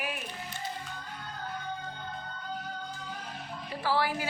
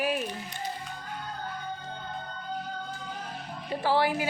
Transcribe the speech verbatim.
Okay. Totoo, hindi